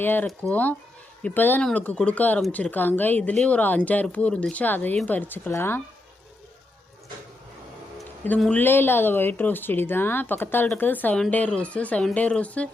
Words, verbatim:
இருக்கும். இப்போ தான் நம்மளுக்கு கொடுக்க ஆரம்பிச்சிருக்காங்க. இதுலேயும் ஒரு அஞ்சாறு பூ இருந்துச்சு, அதையும் பறிச்சுக்கலாம். இது முல்லே இல்லாத ஒயிட் ரோஸ் செடி தான். பக்கத்தால் இருக்கிறது செவன் டே ரோஸு. செவன் டே ரோஸு